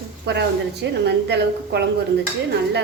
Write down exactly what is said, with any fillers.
சூப்பராக வந்துருச்சு. நம்ம இந்த அளவுக்கு குழம்பு இருந்துச்சு. நல்லா